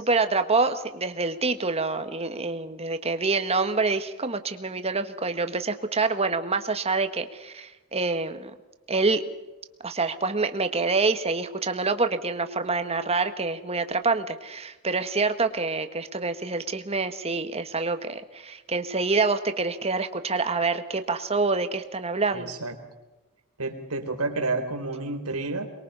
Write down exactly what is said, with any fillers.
súper atrapó sí, desde el título y, y desde que vi el nombre dije como chisme mitológico y lo empecé a escuchar, bueno, más allá de que eh, él, o sea, después me, me quedé y seguí escuchándolo porque tiene una forma de narrar que es muy atrapante, pero es cierto que, que esto que decís del chisme sí, es algo que, que enseguida vos te querés quedar a escuchar a ver qué pasó, de qué están hablando. Exacto. Te, te toca crear como una intriga